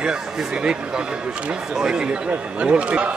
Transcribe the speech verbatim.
His unique contribution is making it a whole thing.